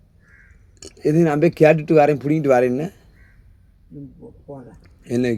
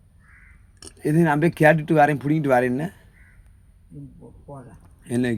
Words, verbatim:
இது நான் போய் கேட்டுட்டு வரேன், பிடிங்கிட்டு வரேன்னு என்ன